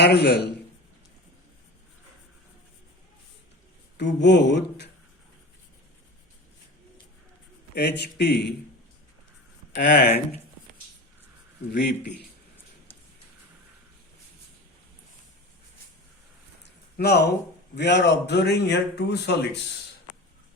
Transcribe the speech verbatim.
parallel to both H P and V P. Now we are observing here two solids,